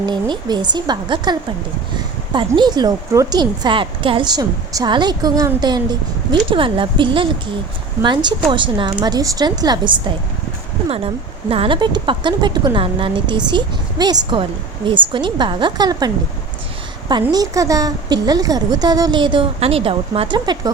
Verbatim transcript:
పన్నీర్ని వేసి బాగా కలపండి. పన్నీర్లో ప్రోటీన్, ఫ్యాట్, కాల్షియం చాలా ఎక్కువగా ఉంటాయండి. వీటి వల్ల పిల్లలకి మంచి పోషణ మరియు స్ట్రెంగ్త్ లభిస్తాయి. మనం నానబెట్టి పక్కన పెట్టుకున్న అన్నాన్ని తీసి వేసుకోవాలి. వేసుకొని బాగా కలపండి. పన్నీర్ కదా, పిల్లలకి అరుగుతుందో లేదో అని డౌట్ మాత్రం పెట్టుకో